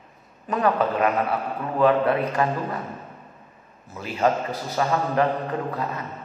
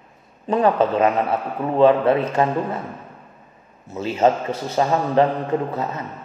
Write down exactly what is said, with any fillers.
Mengapa gerangan aku keluar dari kandungan, melihat kesusahan dan kedukaan?